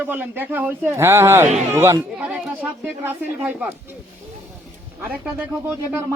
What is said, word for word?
বলেন দেখা হয়েছে? হ্যাঁ হ্যাঁ, দোকান। এবার একটা সাবজেক্ট রাসেল ভাইপার, আরেকটা দেখাবো যেটার